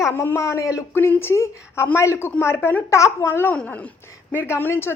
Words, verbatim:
అమ్మమ్మ అనే లుక్ నుంచి అమ్మాయి లుక్కు మారిపోయాను. టాప్ వన్లో ఉన్నాను. మీరు గమనించవచ్చు.